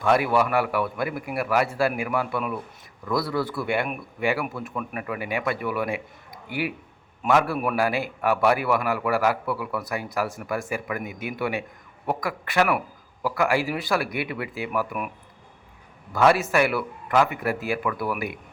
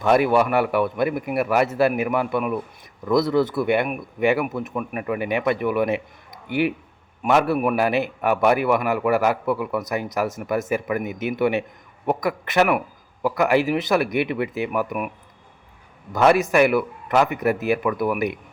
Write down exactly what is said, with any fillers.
భారీ వాహనాలు కావచ్చు, మరి ముఖ్యంగా రాజధాని నిర్మాణ పనులు రోజు రోజుకు వేగం వేగం పుంజుకుంటున్నటువంటి నేపథ్యంలోనే ఈ మార్గం గుండానే ఆ భారీ వాహనాలు కూడా రాకపోకలు కొనసాగించాల్సిన పరిస్థితి ఏర్పడింది. దీంతోనే ఒక్క క్షణం ఒక్క ఐదు నిమిషాలు గేటు పెడితే మాత్రం భారీ స్థాయిలో ట్రాఫిక్ రద్దీ ఏర్పడుతూ ఉంది.